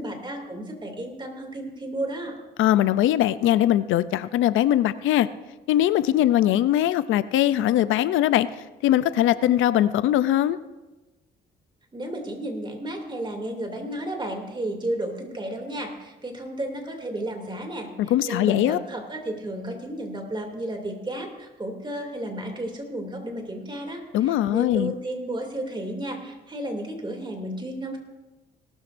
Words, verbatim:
bạch á, cũng giúp bạn yên tâm hơn khi khi mua đó. Ờ, mình đồng ý với bạn nha, để mình lựa chọn cái nơi bán minh bạch ha. Nhưng nếu mà chỉ nhìn vào nhãn mác hoặc là cây hỏi người bán thôi đó bạn, thì mình có thể là tin rau bền vững được không? Nếu mà chỉ nhìn nhãn mác hay là nghe người bán nói đó bạn thì chưa đủ tin cậy đâu nha, vì thông tin nó có thể bị làm giả nè. Mình cũng sợ Rau bền vậy á. vững thật á, thì thường có chứng nhận độc lập như là Việt Gáp, hữu cơ hay là mã truy xuất nguồn gốc để mà kiểm tra đó. Đúng Nên ưu rồi. tiên mua ở siêu thị nha, hay là những cái cửa hàng mà chuyên nông